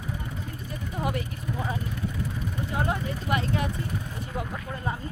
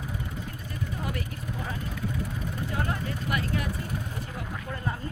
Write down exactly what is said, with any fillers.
কিন্তু যেতে তো হবেই, কিছু করার নেই। চলো, যেহেতু বাইকে আছি বেশি বকবক করে লাভ নেই।